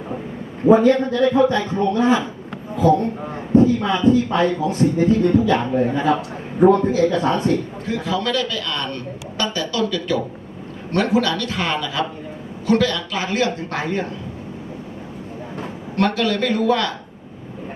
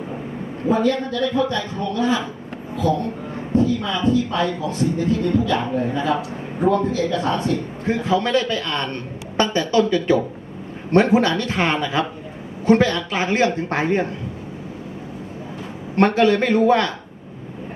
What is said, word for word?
วันนี้ท่านจะได้เข้าใจโครงร่างของที่มาที่ไปของสิทธิในที่ดินทุกอย่างเลยนะครับรวมถึงเอกสารสิทธิ์คือเขาไม่ได้ไปอ่านตั้งแต่ต้นจนจบเหมือนคุณอ่านนิทานนะครับคุณไปอ่านกลางเรื่องถึงปลายเรื่องมันก็เลยไม่รู้ว่า